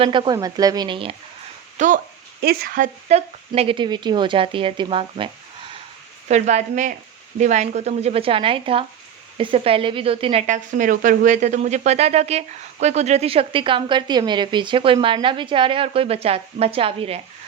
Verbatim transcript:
जीवन का कोई मतलब ही नहीं है। तो इस हद तक नेगेटिविटी हो जाती है दिमाग में। फिर बाद में डिवाइन को तो मुझे बचाना ही था। इससे पहले भी दो तीन अटैक्स मेरे ऊपर हुए थे, तो मुझे पता था कि कोई कुदरती शक्ति काम करती है मेरे पीछे, कोई मारना भी चाह रहा है और कोई बचा बचा भी रहा है।